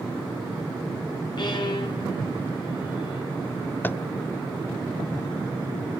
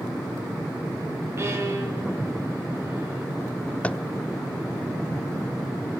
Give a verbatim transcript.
(no speech)